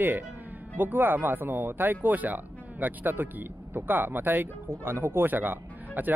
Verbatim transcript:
で、僕はまあその対向車が来た時とか、まあ対あの歩行者があちら